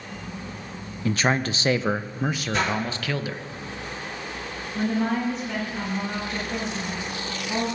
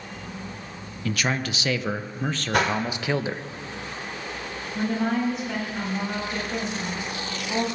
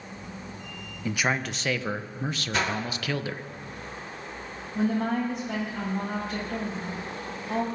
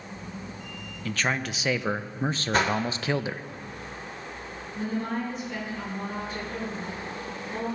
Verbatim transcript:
In trying to save her, Mercer had almost killed her. When the mind is bent on moral difficulty,